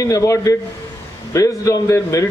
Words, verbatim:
awarded based on their merit.